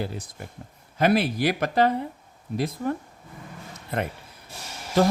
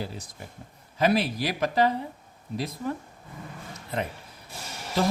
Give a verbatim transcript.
Respect में हमें ये पता है दिस वन राइट।